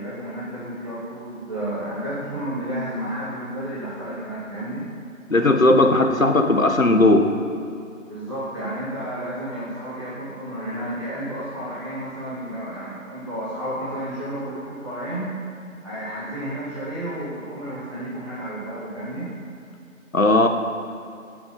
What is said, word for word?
كمان لازم تظبط آه، لازم تكون مجهز مع حد مبتدئ يدخلك كمان، فاهمني؟ لازم تظبط مع حد صاحبك تبقى اصلا من جوه. بالظبط، يعني انت لازم يعني سواء جاي تكون يعني يا انتوا اصلا رايحين مثلا، يعني انتوا واصحابك مثلا الجيم كلكم طالعين حاجزين هناك شاليه وهم مستنيكم هناك على الباب، فاهمني؟ اه